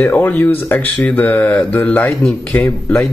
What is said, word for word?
They all use actually the the lightning cable.